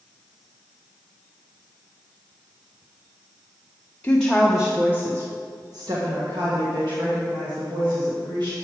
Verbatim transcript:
Two childish voices. Stepan Arkadyevitch recognized the voices of Grisha.